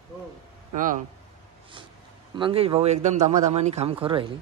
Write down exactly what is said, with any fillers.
हो मंगेश भाऊ एकदम दमादमानी काम करू राहिले.